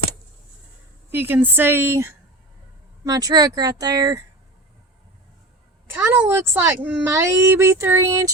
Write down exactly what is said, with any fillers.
You can see my truck right there. Kind of looks like maybe three inches.